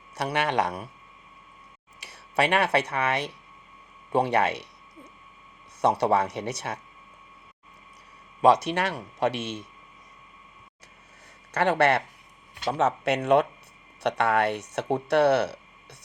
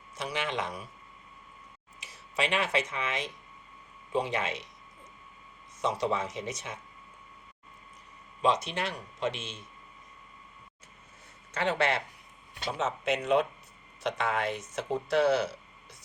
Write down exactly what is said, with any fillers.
ทั้งหน้าหลังไฟหน้าไฟท้ายดวงใหญ่ส่องสว่างเห็นได้ชัดเบาะที่นั่งพอดีการออกแบบสำหรับเป็นรถสไตล์สกูตเตอร์